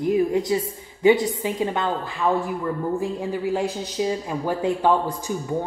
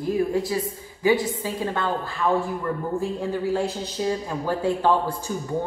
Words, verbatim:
you. It just, they're just thinking about how you were moving in the relationship and what they thought was too boring.